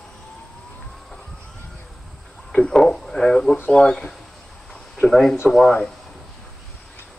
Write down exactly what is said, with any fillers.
Oh, uh, it looks like Janine's away.